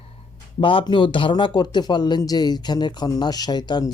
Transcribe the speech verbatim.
বা আপনি ধারণা করতে পারলেন যে এখানে খন্নাস শয়তান